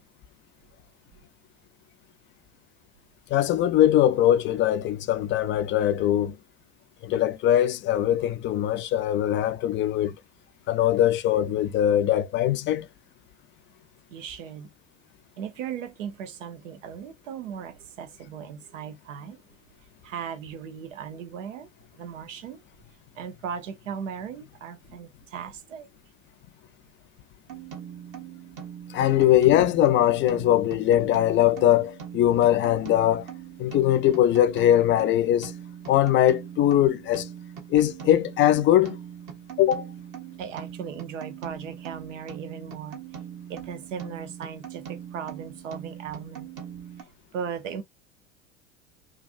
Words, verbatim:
That's a good way to approach it. I think sometimes I try to intellectualize everything too much. I will have to give it another shot with uh, that mindset. You should. And if you're looking for something a little more accessible in sci fi, have you read Underwear, The Martian, and Project Hail Mary are fantastic. Anyway, yes, the Martians were brilliant. I love the humor and the Ingenuity Project Hail Mary is on my to-do list. Is it as good? I actually enjoy Project Hail Mary even more. It has similar scientific problem solving element, but the